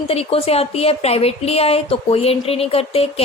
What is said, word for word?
तरीकों से आती है, प्राइवेटली आए तो कोई एंट्री नहीं करते।